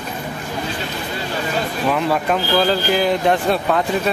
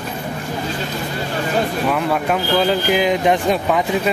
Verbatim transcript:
वहाँ मक्कम कोलल के दस पाँच रुपये